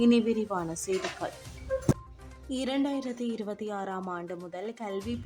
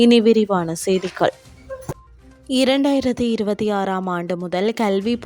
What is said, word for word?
இனி விரிவான செய்திகள். இரண்டாயிரத்தி இருபத்தி ஆறாம் ஆண்டு முதல் கல்வி